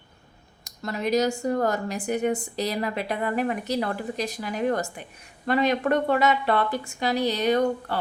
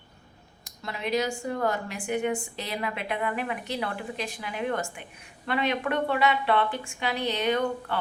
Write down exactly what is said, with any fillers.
మన videos or messages ఏమైనా పెట్టగానే మనకి నోటిఫికేషన్ అనేవి వస్తాయి. మనం ఎప్పుడూ కూడా టాపిక్స్ కానీ ఏ